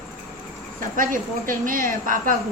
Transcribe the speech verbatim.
சப்பாத்தியை போட்டையுமே பாப்பாவுக்கு